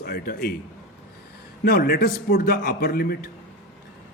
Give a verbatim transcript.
iota A. Now let us put the upper limit.